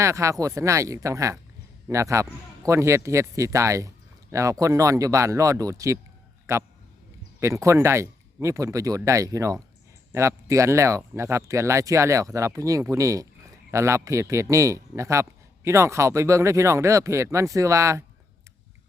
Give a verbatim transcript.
ค่าโฆษณาอีกต่างหากนะครับคนเฮ็ดเฮ็ดสีตายนะครับคนนอนอยู่บ้านรอดูดชิปกับเป็นคนได้มีผลประโยชน์ได้พี่น้องนะครับเตือนแล้วนะครับเตือนหลายเชื่อแล้วสำหรับผู้หญิงผู้นี้สำหรับเพจเพจนี้นะครับพี่น้องเข้าไปเบิ่งได้พี่น้องเด้อเพจมันชื่อว่า